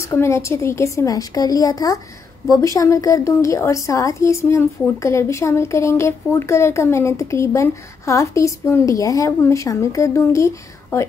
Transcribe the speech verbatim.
इसको मैंने अच्छे तरीके से मैश कर लिया था, वो भी शामिल कर दूंगी और साथ ही इसमें हम फूड कलर भी शामिल करेंगे। फूड कलर का मैंने तकरीबन हाफ टी स्पून लिया है, वो मैं शामिल कर दूंगी और